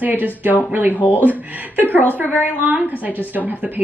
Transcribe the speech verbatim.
I just don't really hold the curls for very long because I just don't have the patience